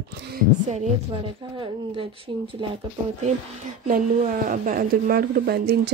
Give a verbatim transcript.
సరే త్వరగా రక్షించు, లేకపోతే నన్ను ఆ దుర్మార్గుడు బంధించ